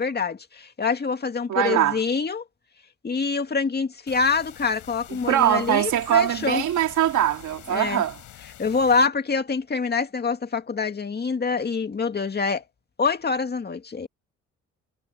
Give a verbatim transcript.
Verdade. Eu acho que eu vou fazer um purezinho e o franguinho desfiado, cara. Coloca um molho ali. Pronto, aí você come bem mais saudável. É. Uhum. Eu vou lá porque eu tenho que terminar esse negócio da faculdade ainda. E, meu Deus, já é oito horas da noite.